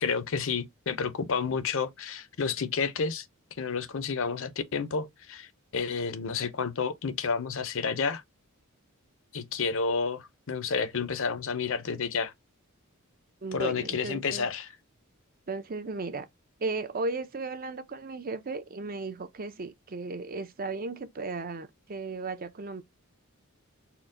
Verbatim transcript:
Creo que sí, me preocupan mucho los tiquetes, que no los consigamos a tiempo. Eh, no sé cuánto ni qué vamos a hacer allá y quiero, me gustaría que lo empezáramos a mirar desde ya. ¿Por dónde Bueno, quieres entonces, empezar? entonces mira, eh, hoy estuve hablando con mi jefe y me dijo que sí, que está bien que pueda, que vaya a Colombia